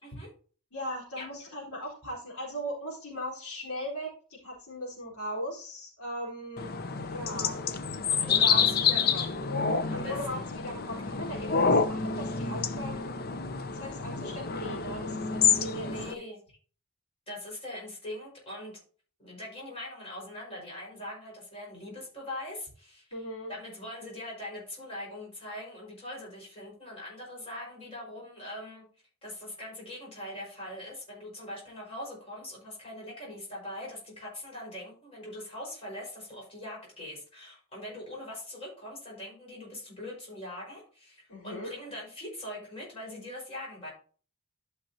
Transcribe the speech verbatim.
Mhm. Ja, da ja. musst du halt mal aufpassen. Also muss die Maus schnell weg, die Katzen müssen raus. Ähm, ja. Und raus wiederkommen. Am besten. Raus wiederkommen. Wenn da irgendwas machen, dass die aufhören, Zeugs anzustellen. Nee, das ist ja nee. Das ist der Instinkt und da gehen die Meinungen auseinander. Die einen sagen halt, das wäre ein Liebesbeweis. Mhm. Damit wollen sie dir halt deine Zuneigung zeigen und wie toll sie dich finden. Und andere sagen wiederum, ähm, dass das ganze Gegenteil der Fall ist. Wenn du zum Beispiel nach Hause kommst und hast keine Leckerlis dabei, dass die Katzen dann denken, wenn du das Haus verlässt, dass du auf die Jagd gehst. Und wenn du ohne was zurückkommst, dann denken die, du bist zu blöd zum Jagen mhm. und bringen dann Viehzeug mit, weil sie dir das Jagen beibringen.